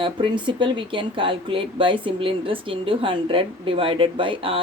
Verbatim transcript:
Uh, principal we can calculate by simple interest into one hundred divided by R